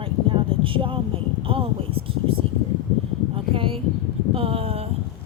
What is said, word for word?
right now that y'all may always keep secret. Okay? Uh,